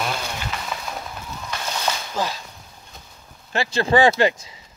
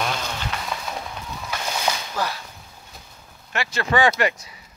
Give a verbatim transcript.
Picture perfect.